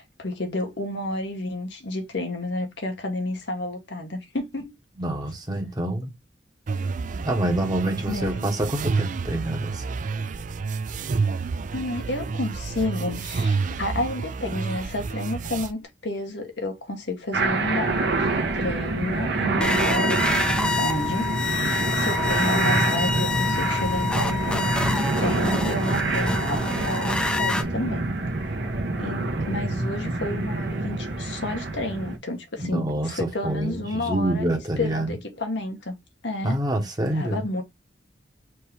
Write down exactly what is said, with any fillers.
porque deu uma hora e vinte de treino, mas era porque a academia estava lotada. Nossa, então. Ah, mas normalmente você passa quanto tempo treinando assim? Hum, Eu consigo. a- Aí depende, né? Se eu treino com muito peso, eu consigo fazer uma hora de treino à tarde. Se eu treino mais leve, eu consigo chegar em trinta também. E- Mas hoje foi uma hora e vinte só de treino. Então, tipo assim, foi Nossa, pelo foi menos uma hora giga, tá esperando ligado? equipamento. É, Ah, tava sério? muito.